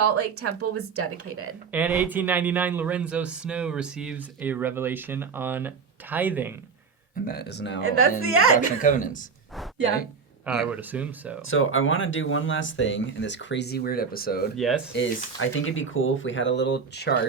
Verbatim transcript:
Salt Lake Temple was dedicated. And eighteen ninety-nine, Lorenzo Snow receives a revelation on tithing. And that is now and that's in the, the Doctrine and Covenants. Yeah. Right? I yeah. would assume so. So I want to do one last thing in this crazy, weird episode. Yes. Is I think it'd be cool if we had a little chart